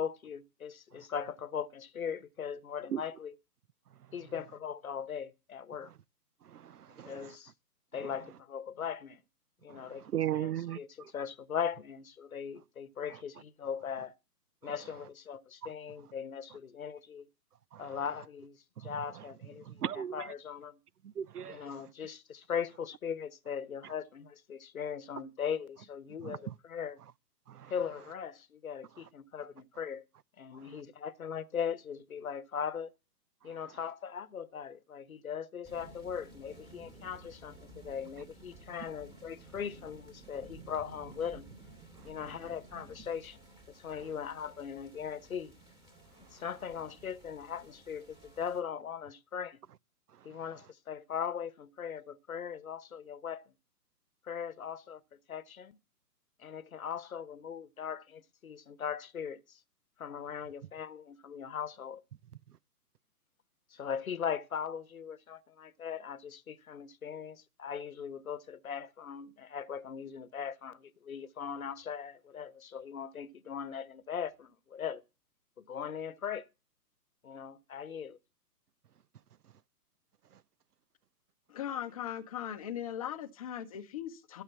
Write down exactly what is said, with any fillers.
you. It's it's like a provoking spirit because more than likely he's been provoked all day at work because they like to provoke a black man. You know, they can yeah. see a successful black man, so they, they break his ego by messing with his self-esteem. They mess with his energy. A lot of these jobs have energy vampires on them. You know, just disgraceful spirits that your husband has to experience on the daily. So you, as a prayer pillar of rest, you got to keep him covered in prayer. And when he's acting like that, just be like, Father, you know, talk to Abba about it. Like, he does this after work. Maybe he encounters something today. Maybe he's trying to break free from this that he brought home with him. You know, have that conversation between you and Abba, and I guarantee something gonna shift in the atmosphere because the devil don't want us praying. He wants us to stay far away from prayer, but prayer is also your weapon. Prayer is also a protection, and it can also remove dark entities and dark spirits from around your family and from your household. So if he like follows you or something like that, I just speak from experience. I usually would go to the bathroom and act like I'm using the bathroom. You can leave your phone outside, whatever, so he won't think you're doing that in the bathroom, whatever. But go in there and pray. You know, I yield. Con, con, con. And then a lot of times if he's talking